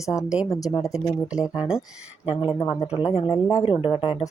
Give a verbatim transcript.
സാറിൻ്റെയും മഞ്ജു മാഡത്തിൻ്റെയും വീട്ടിലേക്കാണ് ഞങ്ങളിന്ന് വന്നിട്ടുള്ളത്. ഞങ്ങളെല്ലാവരും ഉണ്ട് കേട്ടോ. എൻ്റെ